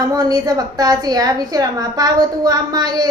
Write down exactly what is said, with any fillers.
नमो निज भक्ताचे या विश्रामा पावतु आम्हा